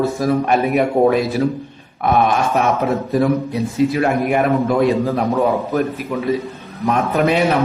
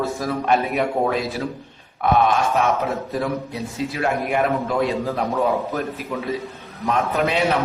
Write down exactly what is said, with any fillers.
കോഴ്സിനും അല്ലെങ്കിൽ ആ കോളേജിനും ആ സ്ഥാപനത്തിനും എൻ സി ടിയുടെ അംഗീകാരമുണ്ടോ എന്ന് നമ്മൾ ഉറപ്പുവരുത്തിക്കൊണ്ട് മാത്രമേ നമ്മൾ